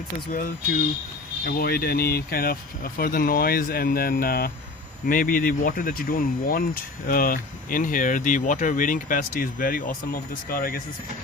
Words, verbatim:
as well to avoid any kind of uh, further noise, and then uh, maybe the water that you don't want uh, in here. The water weighting capacity is very awesome of this car. I guess it's